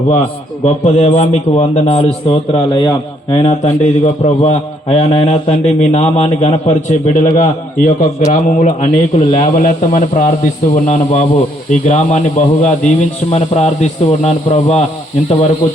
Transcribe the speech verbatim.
గొప్ప దేవా మీకు వందనాలు స్తోత్రాలయ్యా. అయినా తండ్రి ఇదిగో ప్రభువా అయా నైనా తండ్రి మీ నామాన్ని గణపరిచే బిడ్డలుగా ఈ యొక్క గ్రామంలో అనేకులు లేవలెత్తమని ప్రార్థిస్తూ ఉన్నాను బాబు. ఈ గ్రామాన్ని బహుగా దీవించమని ప్రార్థిస్తూ ఉన్నాను ప్రభువా. ఇంతవరకు